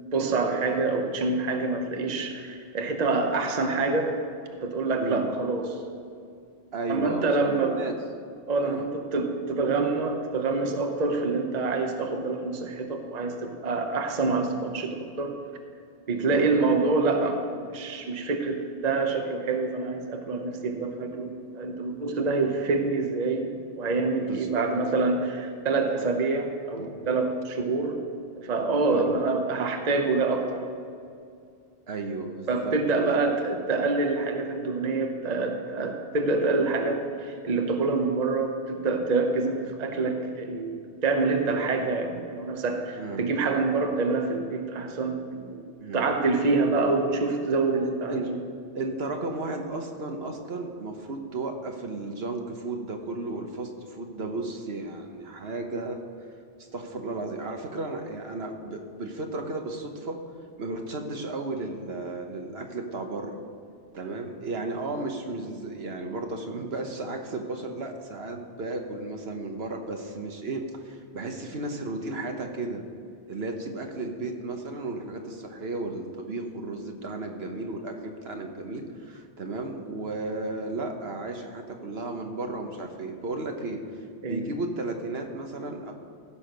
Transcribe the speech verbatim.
تبُص على حاجة أو تشم حاجة ما تلاقيش ريحتها أحسن حاجة، فتقول لك لأ خلاص. أمّا أنت أيوه، أصحاب لمّا الناس. آه، لمّا أنت بت تتغم تتغمِّس أكتر في اللي أنت عايز تاخد بالك من صحتك وعايز تبقى أحسن وعايز تبقى نشيط أكتر، بتلاقي الموضوع لأ، مش مش فكرة ده شكله حلو فأنا عايز آكله، أنا نفسي في ده فاكله، أنت بتبُص ده هيفيدني إزاي وهيعمل إيه بعد بالضبط. مثلًا تلات أسابيع أو تلات شهور، فآه أنا هاحتاجه ده أكتر. أيوه بالضبط، فبتبدأ بقى بالضبط. ت تقلِّل الحاجات الدهنية، ت ت تبدأ تقلِّل الحاجات اللي بتاكلها من برّه، تبدأ تركِّز أنت في أكلك، ال تعمل أنت الحاجة يعني لو نِفْسك إمم. تجيب حاجة من برّه بتعملها في البيت أحسن، إمم. تعدِّل فيها بقى وتشوف تزوِّد اللي أنت أن عايزه. أنت رقم واحد أصلًا، أصلًا المفروض توقّف الjunk food ده كُلّه والfast food ده بُص يعني حاجة استغفر الله العظيم. على فكرة أنا ي أنا ب بالفطرة كده بالصدفة ما باتشدّش أوي لل للأكل بتاع برّه تمام، يعني آه مش مش ز يعني برضه عشان ما نبقاش عكس البشر، لأ ساعات باكل مثلًا من برّه، بس مش إيه، باحس في ناس روتين حياتها كده، اللي هي تسيب أكل البيت مثلًا والحاجات الصحية والطبيخ والرز بتاعنا الجميل والأكل بتاعنا الجميل تمام، ولأ عايشة حياتها كلّها من برّه ومش عارف إيه. باقول لك إيه، إيه؟ بيجيبوا التلاتينات مثلًا